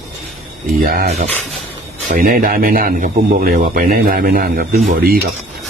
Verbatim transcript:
อียาครับไปไหนได้ไม่นานครับผมบอกเลยว่าไปไหนได้ไม่นานครับถึงบ่ดีครับ